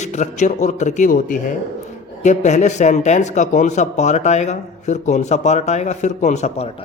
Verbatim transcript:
Structure और तरकीब होती है कि पहले सेंटेंस का कौन सा पार्ट आएगा, फिर कौन सा पार्ट आएगा, फिर कौन सा पार्ट आएगा।